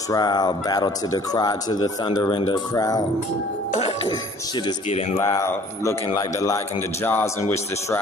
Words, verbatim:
Shroud, battle to the cry, to the thunder in the crowd. Shit is getting loud, looking like the like in the jaws in which the shroud